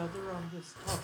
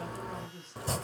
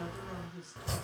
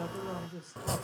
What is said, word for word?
Other on his top.